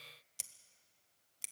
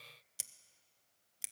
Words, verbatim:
(no speech)